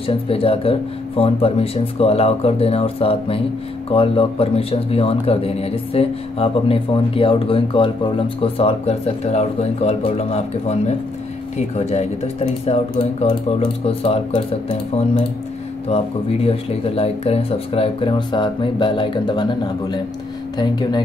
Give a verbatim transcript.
Permissions पे जाकर phone permissions को अलाउ कर देना और साथ में ही कॉल लॉक परमिशंस भी ऑन कर देनी है, जिससे आप अपने फ़ोन की आउटगोइंग कॉल प्रॉब्लम्स को सॉल्व कर सकते हैं और आउटगोइंग कॉल प्रॉब्लम आपके फ़ोन में ठीक हो जाएगी। तो इस तरीके से आउटगोइंग कॉल प्रॉब्लम्स को सॉल्व कर सकते हैं फ़ोन में। तो आपको वीडियो अच्छी लगी तो लाइक करें, सब्सक्राइब करें और साथ में बेल आइकन दबाना ना भूलें। Thank you.